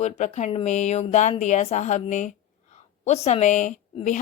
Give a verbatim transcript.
प्रखंड में योगदान दिया साहब ने। उस समय बिहार